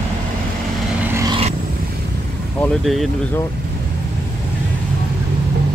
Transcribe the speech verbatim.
Holiday Inn Resort.